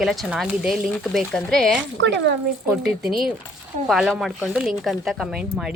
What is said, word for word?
ಎಲ್ಲ ಚೆನ್ನಾಗಿದೆ. ಲಿಂಕ್ ಬೇಕಂದರೆ ಕೊಟ್ಟಿರ್ತೀನಿ, ಫಾಲೋ ಮಾಡಿಕೊಂಡು ಲಿಂಕ್ ಅಂತ ಕಮೆಂಟ್ ಮಾಡಿ.